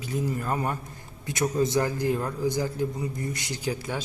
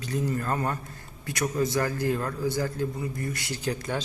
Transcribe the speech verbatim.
bilinmiyor ama birçok özelliği var. Özellikle bunu büyük şirketler